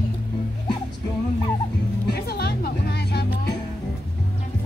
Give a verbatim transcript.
There's a lot of